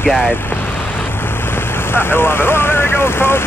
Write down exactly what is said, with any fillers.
guys. I love it. Oh, there it goes, folks.